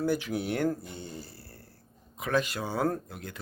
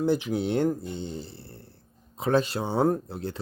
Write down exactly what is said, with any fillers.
판매 중인 이 컬렉션 여기에